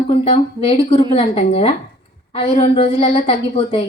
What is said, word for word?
అనుకుంటాం, వేడి కురుపులు అంటాం కదా, అవి రెండు రోజులలో తగ్గిపోతాయి.